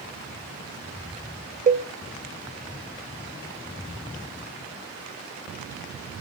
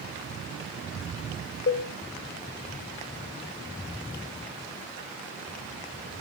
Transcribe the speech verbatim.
(no speech)